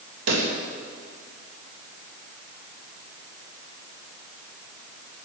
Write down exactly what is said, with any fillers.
(no speech)